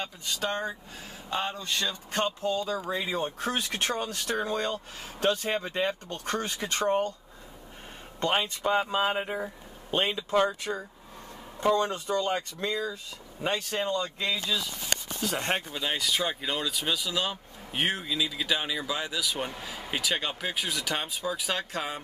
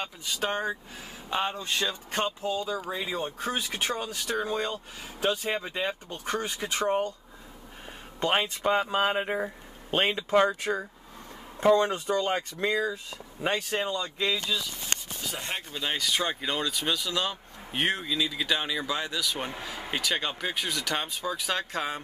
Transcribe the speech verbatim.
stop and start, auto shift, cup holder, radio and cruise control on the steering wheel. Does have adaptable cruise control, blind spot monitor, lane departure, power windows, door locks, mirrors, nice analog gauges. This is a heck of a nice truck. You know what it's missing though? You, you need to get down here and buy this one. Hey, check out pictures at tom sparks dot com.